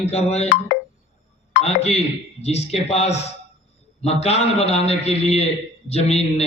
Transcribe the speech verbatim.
कर रहे हैं ताकि जिसके पास मकान बनाने के लिए जमीन नहीं